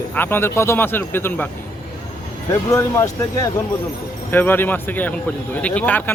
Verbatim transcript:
আপনাদের কত মাসের বেতন বাকি? ফেব্রুয়ারি মাস থেকে এখন পর্যন্ত। ফেব্রুয়ারি মাস থেকে এখন পর্যন্ত। এটা কি কারখানা?